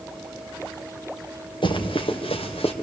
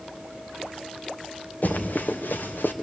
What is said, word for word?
(no speech)